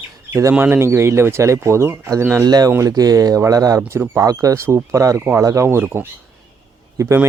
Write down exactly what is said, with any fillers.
மிதமான நீங்கள் வெயிலில் வச்சாலே போதும். அது நல்லா உங்களுக்கு வளர ஆரம்பிச்சிடும். பார்க்க சூப்பராக இருக்கும், அழகாகவும் இருக்கும். இப்போவுமே